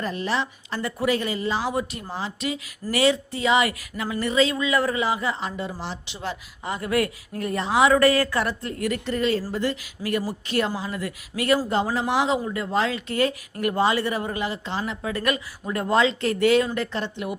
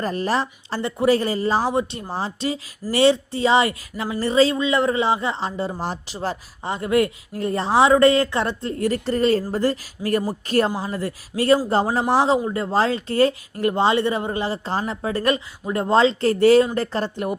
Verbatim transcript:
அல்ல. அந்த குறைகளை எல்லாவற்றையும் மாற்றி நேர்த்தியாய் நம்ம நிறைவுள்ளவர்களாக ஆண்டவர் மாற்றுவார். ஆகவே நீங்கள் யாருடைய கரத்தில் இருக்கிறீர்கள் என்பது மிக முக்கியமானது. மிகவும் கவனமாக உங்களுடைய வாழ்க்கையை நீங்கள் வாழுகிறவர்களாக காணப்படுங்கள். உங்களுடைய வாழ்க்கை தேவனுடைய கரத்தில்